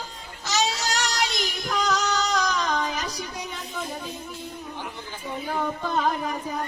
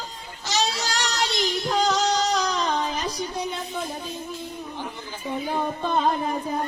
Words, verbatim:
আমারই ভয় আসবে না কোনোদিন কোনো পারা যায়।